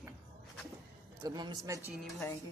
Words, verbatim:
तो हम इसमें चीनी मिलाएंगे।